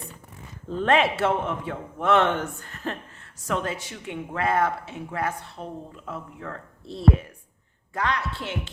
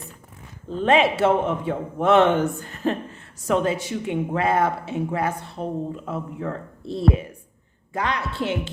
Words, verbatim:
Let go of your was so that you can grab and grasp hold of your is. God can't